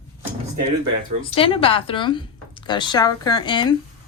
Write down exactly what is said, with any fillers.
Standard bathroom. Standard bathroom. Got a shower curtain.